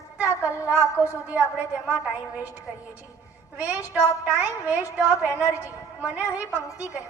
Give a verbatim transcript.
કલાકો સુધી આપણે તેમાં ટાઈમ વેસ્ટ કરીએ છીએ. Waste of time, waste of energy. મને અહીં પંક્તિ કહે